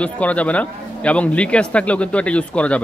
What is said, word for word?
use করা যাবে না এবং লিকেজ থাকলেও কিন্তু এটা ইউজ করা যাবে